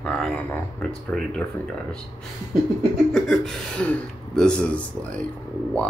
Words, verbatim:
I don't know. It's pretty different, guys. This is like, wow.